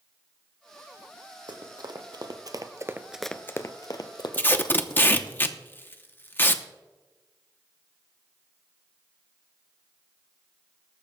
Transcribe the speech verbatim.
(no speech)